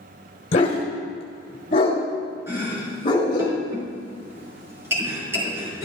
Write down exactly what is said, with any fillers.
(no speech)